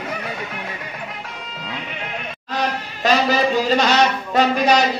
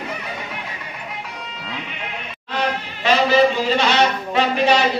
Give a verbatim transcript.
ओम